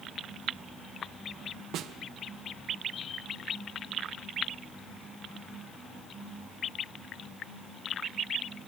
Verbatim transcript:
(no speech)